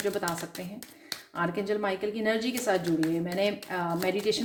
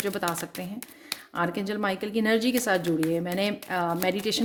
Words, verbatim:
जो बता सकते हैं। आर्कएंजल माइकल की एनर्जी के साथ जुड़िए। मैंने मेडिटेशन